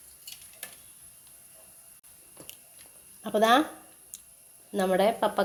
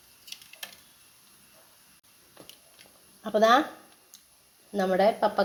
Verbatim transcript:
അപ്പോൾ ദാ നമ്മുടെ പപ്പ